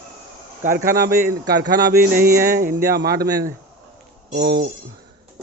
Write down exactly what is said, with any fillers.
कारखाना भी कारखाना भी नहीं है इंडिया मार्ट में। वो